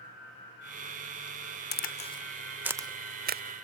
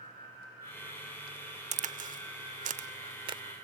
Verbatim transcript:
(no speech)